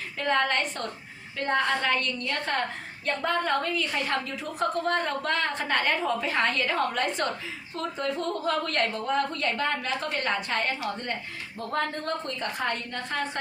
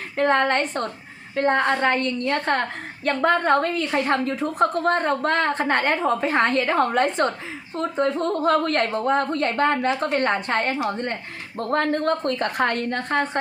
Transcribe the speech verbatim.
เวลาไลฟ์สดเวลาอะไรอย่างเงี้ยค่ะอย่างบ้านเราไม่มีใครทำ YouTube เขาก็ว่าเราบ้าขนาดแอดหอมไปหาเห็ดแอดหอมไลฟ์สดพูดโดยผู้พ่อผู้ใหญ่บอกว่าผู้ใหญ่บ้านนะก็เป็นหลานชายแอดหอมนี่แหละบอกว่านึกว่าคุยกับใครนะคะ